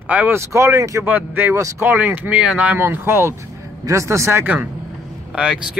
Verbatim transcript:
I was calling you, but they was calling me and I'm on hold. Just a second. Uh, excuse